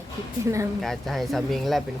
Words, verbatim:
คิดถึงนำกาจะให้สามิงและเป็น